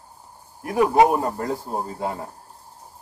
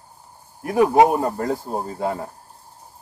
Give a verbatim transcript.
ಇದು ಗೋವನ್ನು ಬೆಳೆಸುವ ವಿಧಾನ.